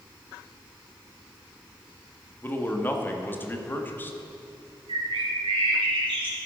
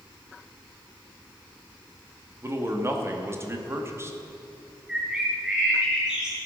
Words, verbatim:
Little or nothing was to be purchased.